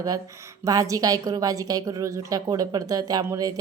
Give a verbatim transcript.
भाजी काय करू भाजी काय करू रोज उठल्या कोडं पडतं त्यामुळे